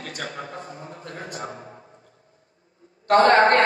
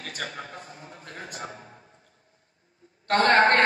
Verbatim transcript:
के चैप्टर का संबंध फिगर चार। তাহলে আগে